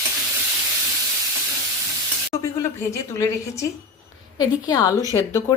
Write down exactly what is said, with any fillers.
ফুলকপিগুলো ভেজে তুলে রেখেছি। এদিকে আলু সেদ্ধ করে